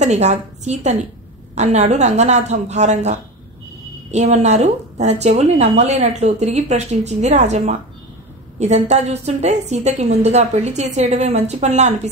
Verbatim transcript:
భర్తని కాదు, సీతని అన్నాడు రంగనాథం భారంగా. ఏమన్నారు? తన చెవుల్ని నమ్మలేనట్లు తిరిగి ప్రశ్నించింది రాజమ్మ. ఇదంతా చూస్తుంటే సీతకి ముందుగా పెళ్లి చేసేయడమే మంచి పనిలా అనిపిస్తుంది.